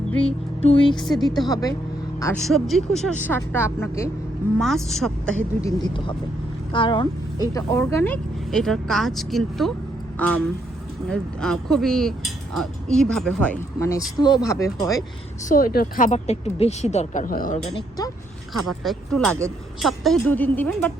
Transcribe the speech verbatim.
Every two উইকসে দিতে হবে। আর সবজি খোসার সারটা আপনাকে মাস সপ্তাহে দুই দিন দিতে হবে, কারণ এটা অর্গানিক, এটার কাজ কিন্তু খুবই ইভাবে হয়, মানে স্লোভাবে হয়। সো এটার খাবারটা একটু বেশি দরকার হয়, অর্গানিকটা খাবারটা একটু লাগে। সপ্তাহে দুদিন দিবেন, বাট